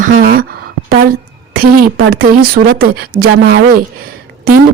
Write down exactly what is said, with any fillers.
हाँ पढ़ते ही पढ़ते ही सूरत जमावे, दिल